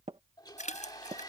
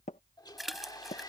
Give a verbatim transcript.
(no speech)